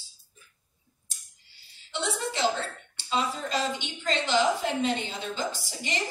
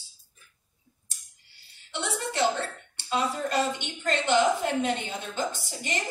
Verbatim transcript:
Elizabeth Gilbert, author of Eat, Pray, Love and many other books, gave